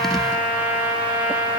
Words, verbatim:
(no speech)